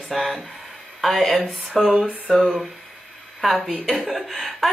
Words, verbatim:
I am so so happy. I